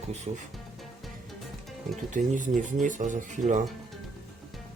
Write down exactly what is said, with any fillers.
kusów. I tutaj nic, nic, nic, a za chwilę